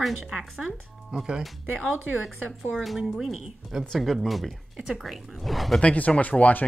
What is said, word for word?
French accent. Okay. They all do, except for Linguini. It's a good movie. It's a great movie. But thank you so much for watching.